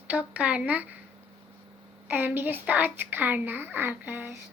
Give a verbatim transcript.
tok karnı, birisi de aç karnı arkadaşlar.